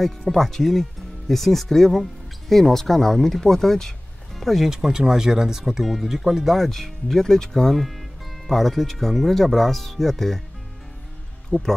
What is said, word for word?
like, compartilhem e se inscrevam em nosso canal. É muito importante para a gente continuar gerando esse conteúdo de qualidade de atleticano para atleticano. Um grande abraço e até o próximo.